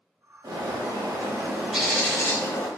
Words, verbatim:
(no speech)